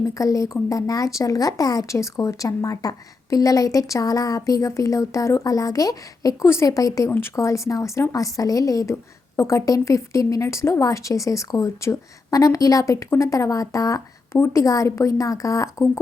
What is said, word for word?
Chemical లేకుండా న్యాచురల్గా తయారు చేసుకోవచ్చు అన్నమాట. పిల్లలైతే చాలా హ్యాపీగా ఫీల్ అవుతారు. అలాగే ఎక్కువసేపు అయితే ఉంచుకోవాల్సిన అవసరం అస్సలే లేదు. ఒక టెన్ ఫిఫ్టీన్ మినిట్స్లో వాష్ చేసేసుకోవచ్చు. మనం ఇలా పెట్టుకున్న తర్వాత పూర్తిగా ఆరిపోయినాక కుంకుమ